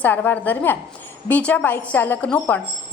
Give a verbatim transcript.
સારવાર દરમિયાન બીજા બાઇક ચાલકનું પણ